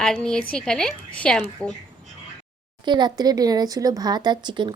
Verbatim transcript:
আর নিয়েছি এখানে শ্যাম্পু। রাত্রে ডিনারে ছিল ভাত আর চিকেন